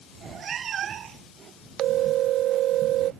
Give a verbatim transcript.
(no speech)